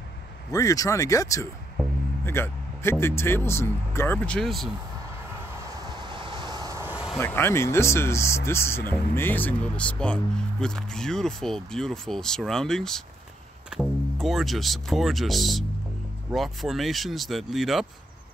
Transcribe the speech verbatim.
where you're trying to get to. They got picnic tables and garbages and like, I mean, this is this is an amazing little spot with beautiful, beautiful surroundings. Gorgeous, gorgeous rock formations that lead up.